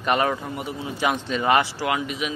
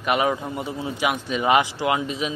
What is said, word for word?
Colour ওঠার মতো কোনো চান্স নেই। Last one design